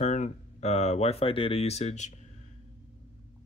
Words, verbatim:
turn uh, Wi-Fi data usage